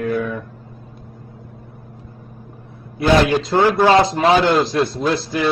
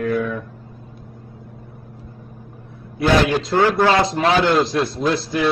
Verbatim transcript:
here. Yeah, your tour gross models is listed